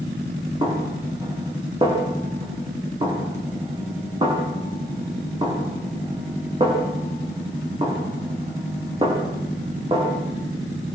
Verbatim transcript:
(no speech)